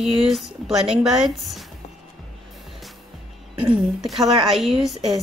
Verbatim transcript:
Use blending buds. The color I use is